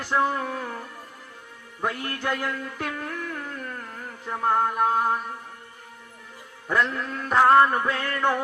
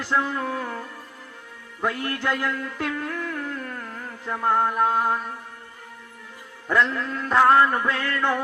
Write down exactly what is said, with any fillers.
वैजयन्तीं च मालान् रन्ध्रान् वेणो